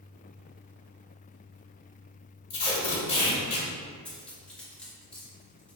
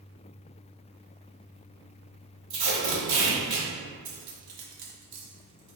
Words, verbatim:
(no speech)